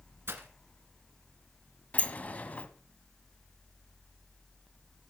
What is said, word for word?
(no speech)